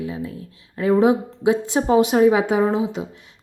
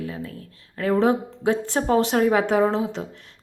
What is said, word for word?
नाही आहे. आणि एवढं गच्च पावसाळी वातावरण होतं.